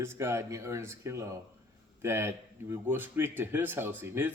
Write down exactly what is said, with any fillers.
this guy named Ernest Killow that you would go straight to his house in his